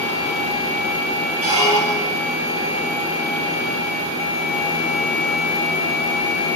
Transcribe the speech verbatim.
(no speech)